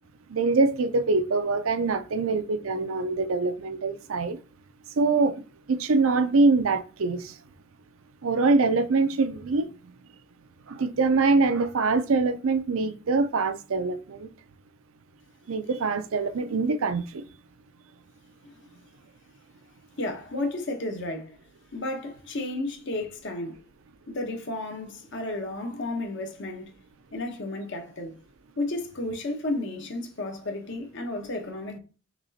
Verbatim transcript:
They'll just give the paperwork and nothing will be done on the developmental side. So it should not be in that case. Overall development should be determined, and the fast development make the fast development make the fast development in the country. Yeah, what you said is right. But change takes time. The reforms are a long form investment in a human capital, which is crucial for nations' prosperity and also economic.